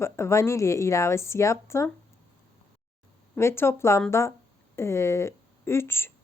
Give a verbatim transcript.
vanilya ilavesi yaptım. Ve toplamda e, üç